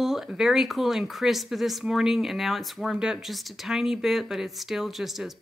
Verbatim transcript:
Very cool and crisp this morning, and now it's warmed up just a tiny bit, but it's still just as